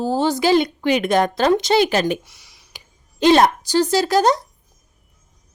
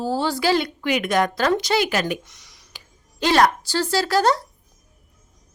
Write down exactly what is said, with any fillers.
లూజ్గా లిక్విడ్ గాత్రం చేయకండి. ఇలా చూసారు కదా.